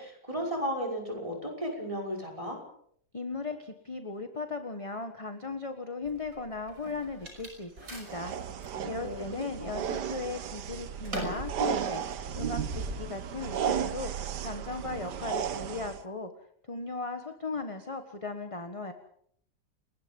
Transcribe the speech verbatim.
그런 상황에는 좀 어떻게 균형을 잡아? 인물에 깊이 몰입하다 보면 감정적으로 힘들거나 혼란을 느낄 수 있습니다. 이럴 때는 연출의 비브리핑이나 노래, 음악 듣기 같은 요소로 감정과 역할을 분리하고 동료와 소통하면서 부담을 나눠요.